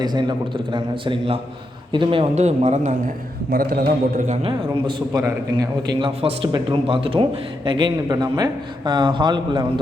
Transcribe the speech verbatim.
டிசைனில் கொடுத்துருக்குறாங்க. சரிங்களா, இதுவுமே வந்து மரம் தாங்க, மரத்தில் தான் போட்டிருக்காங்க. ரொம்ப சூப்பராக இருக்குங்க. ஓகேங்களா, ஃபஸ்ட்டு பெட்ரூம் பார்த்துட்டோம். எகைன் இப்போ நம்ம ஹாலுக்குள்ளே வந்து